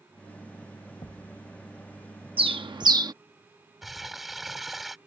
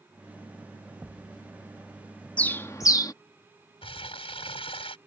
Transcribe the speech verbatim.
(no speech)